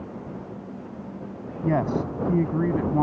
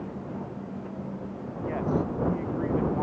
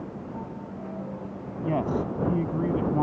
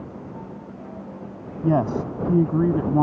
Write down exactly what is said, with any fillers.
Yes, he agreed at one.